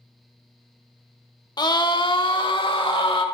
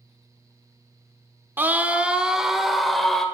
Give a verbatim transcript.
Oh!